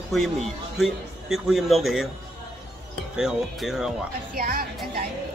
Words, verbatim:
cream mì cream cái cream đâu kìa chị Hữu chị Hương ạ.